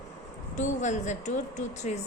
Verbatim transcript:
two ones are two, two threes